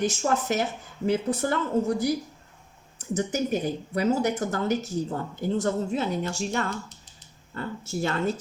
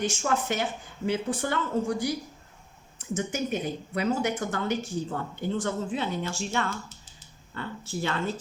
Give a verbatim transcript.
des choix à faire, mais pour cela, on vous dit de tempérer, vraiment d'être dans l'équilibre. Et nous avons vu un énergie là, hein, hein, qu'il y a un équilibre.